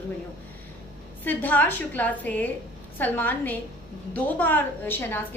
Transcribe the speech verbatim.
हुई हूँ। सिद्धार्थ शुक्ला से सलमान ने दो बार शहनाज